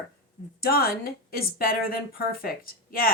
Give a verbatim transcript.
Done is better than perfect. Yeah.